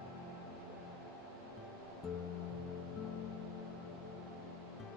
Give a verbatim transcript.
(no speech)